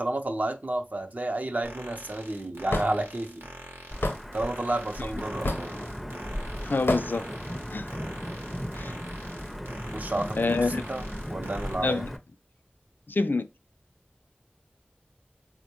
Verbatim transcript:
طالما طلعتنا فهتلاقي اي لعيب منها السنه دي يعني على كيفي، طالما طلعت برشلونه بره. اه بالظبط. مش على خط آه، النص كده ولا انا اللي آه، عليا؟ سيبني.